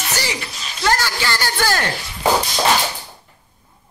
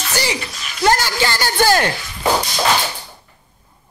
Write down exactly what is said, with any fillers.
תפסיק לנגן את זה!